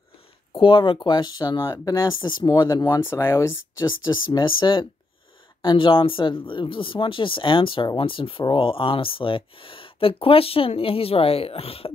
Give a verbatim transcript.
Quora question. I've been asked this more than once, and I always just dismiss it. And John said, just why don't you just answer it once and for all, honestly. The question, he's right.